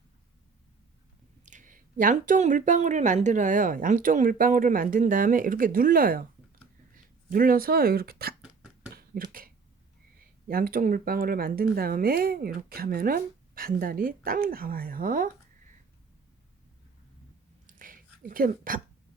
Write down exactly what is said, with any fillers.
양쪽 물방울을 만들어요. 양쪽 물방울을 만든 다음에 이렇게 눌러요. 눌러서 이렇게 탁 이렇게 양쪽 물방울을 만든 다음에 이렇게 하면은 반달이 딱 나와요. 이렇게 바,